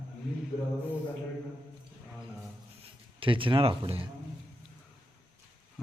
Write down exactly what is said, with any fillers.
తెచ్చినారు అప్పుడే.